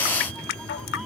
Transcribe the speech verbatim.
(no speech)